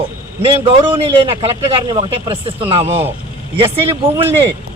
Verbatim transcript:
మేము గౌరవనీయులైన కలెక్టర్ గారిని ఒకటే ప్రశ్నిస్తున్నాము. ఎస్సీల భూముల్ని